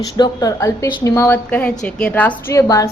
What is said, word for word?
doctor Alpesh Nimavat કહે છે કે રાષ્ટ્રીય બાળ